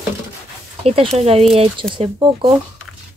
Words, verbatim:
Esta yo la había hecho hace poco.